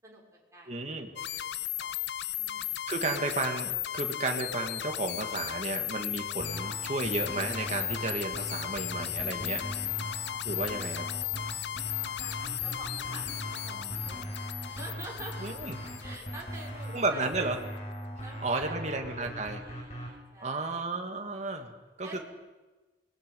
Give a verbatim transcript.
สนุกกับการอืม คือการไปฟัง คือการไปฟังเจ้าของภาษาเนี่ย มันมีผลช่วยเยอะไหมในการที่จะเรียนภาษาใหม่ ๆ อะไรเงี้ย หรือว่ายังไงครับ? การฟังเจ้าของภาษาอืม ตั้งใจฝึกต้องแบบนั้นด้วยเหรอ? ถ้าอ๋อ จะได้มีแรงบันดาลใจ ใชอ๋อ ่ ก็ใหคื้ อ